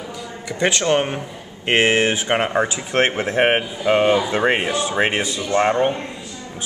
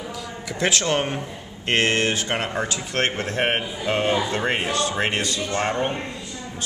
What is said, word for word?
Capitulum is going to articulate with the head of the radius. The radius is lateral.